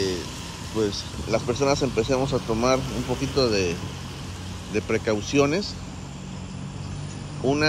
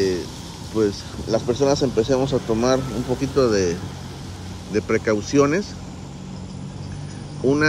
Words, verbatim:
eh, pues las personas empecemos a tomar un poquito de, de precauciones. Una